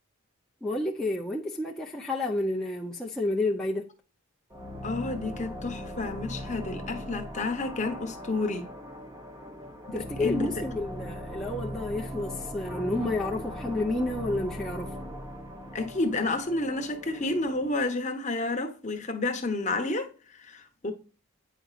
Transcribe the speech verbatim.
بقول لك ايه، وانت سمعتي اخر حلقه من مسلسل المدينه البعيده؟ اه، دي كانت تحفة. مشهد القفلة بتاعها كان أسطوري. تفتكري انت الموسم ت- ال- الاول ده يخلص ان هم يعرفوا بحمل مينا ولا مش هيعرفوا؟ أكيد أنا أصلا اللي أنا شاكة فيه إن هو جيهان هيعرف ويخبي عشان عالية.